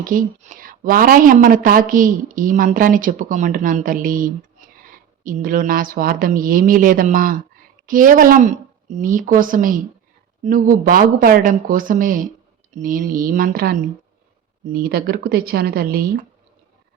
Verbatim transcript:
వారాహి అమ్మను తాకి ఈ మంత్రాన్ని చెప్పుకోమంటున్నాను తల్లి. ఇందులో నా స్వార్థం ఏమీ లేదమ్మా. కేవలం నీ కోసమే, నువ్వు బాగుపడడం కోసమే నేను ఈ మంత్రాన్ని నీ దగ్గరకు తెచ్చాను తల్లి.